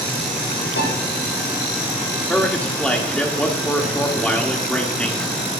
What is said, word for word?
Hurricane's flight jet was for a short while in great danger.